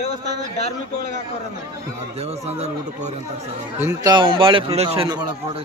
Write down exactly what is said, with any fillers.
ದೇವಸ್ಥಾನದಲ್ಲಿ ಊಟಕ್ಕೆ ಹೋಗ್ರಿ ಅಂತ ಸರ್. ಇಂಥ ಒಂಬಾಳೆ ಪ್ರೊಡಕ್ಷನ್